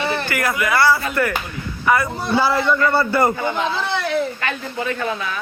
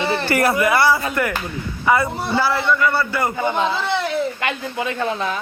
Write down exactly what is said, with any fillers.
ঠিক আছে, আস্তে আর নারায়ণ বাদ দাও, কাল দিন পরে খেলা না।